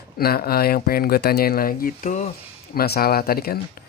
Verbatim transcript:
Nah, uh, yang pengen gue tanyain lagi tuh masalah tadi kan